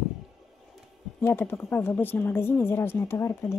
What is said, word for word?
Я-то покупал в обычном магазине, где разные товары продают.